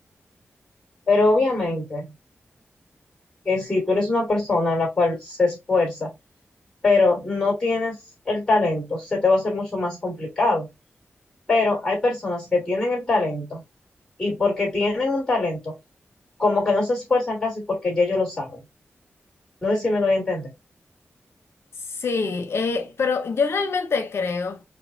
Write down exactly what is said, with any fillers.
Pero obviamente que si tú eres una persona en la cual se esfuerza, pero no tienes el talento, se te va a hacer mucho más complicado. Pero hay personas que tienen el talento y porque tienen un talento, como que no se esfuerzan casi porque ya ellos lo saben. No sé si me doy a entender. Sí, eh, pero yo realmente creo.